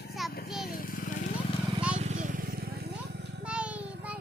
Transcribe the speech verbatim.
Subscribe చేసుకోండి, like చేసుకోండి. By by.